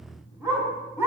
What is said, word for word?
(no speech)